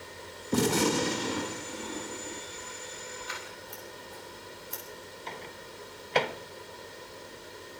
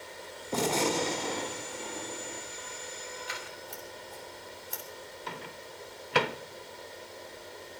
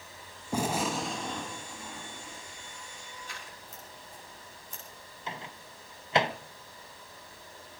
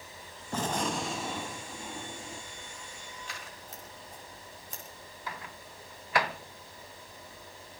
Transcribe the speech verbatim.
(no speech)